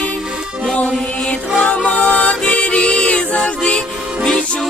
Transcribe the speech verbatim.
Молитва матері завжди відчуває.